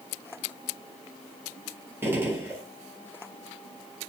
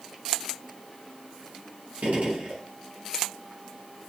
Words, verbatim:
(no speech)